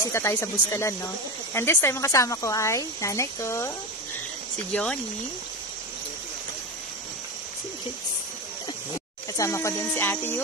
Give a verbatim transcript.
Sita tayo sa Buskalan, no? And this time, ang kasama ko ay nanay ko, si Johnny. Kasama ko din si Ate Yu.